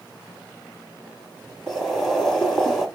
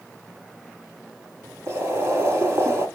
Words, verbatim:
(no speech)